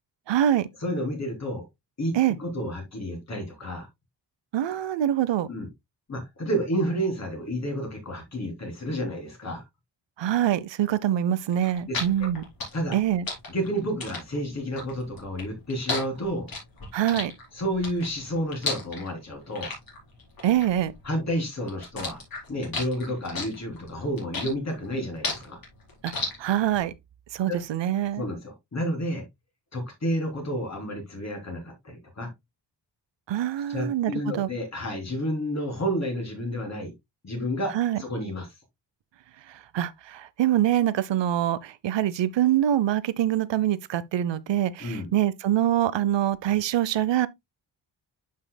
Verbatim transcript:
はい。そういうのを見てると、言いええ。たいことをはっきり言ったりとか、ああ、なるほど。うん。まあ、例えばインフルエンサーでも言いたいこと結構はっきり言ったりするじゃないですか。はい、そういう方もいますね。ですよね。うん。ただ、ええ、逆に僕が政治的なこととかを言ってしまうと、はい。そういう思想の人だと思われちゃうと、ええええ。反対思想の人は、ね、ブログとか YouTube とか本を読みたくないじゃないですか。あ、はい。そうでなすね。そうなんですよ。なので、特定のことをあんまりつぶやかなかったりとかあしちゃっあ、なてるほど。るので、はい、自分の本来の自分ではない自分がはい。そこにいます。あ、でもね、なんかその、やはり自分のマーケティングのために使ってるので、うん。ね、そのあの対象者が